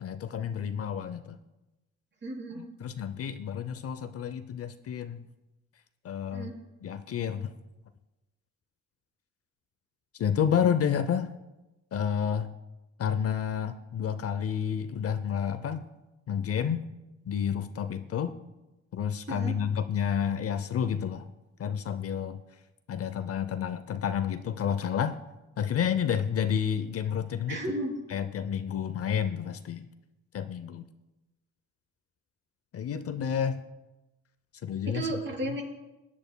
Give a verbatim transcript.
Nah itu kami berlima awalnya tuh. Terus nanti baru nyusul satu lagi tuh Justin uh, hmm. di akhir. Sudah itu baru deh apa? Uh, karena dua kali udah nggak apa nge-game di rooftop itu, terus kami hmm. nganggapnya ya seru gitu loh, kan sambil ada tantangan tantangan gitu kalau kalah. Akhirnya ini deh jadi game rutin gitu, kayak tiap minggu main tuh pasti tiap minggu. Kayak gitu deh. Seru juga. Itu artinya